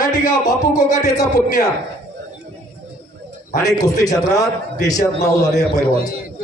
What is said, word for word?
बापू कोकाटेचा पुतण्या आणि कुस्ती क्षेत्रात देशात नाव झाले या पैलवान।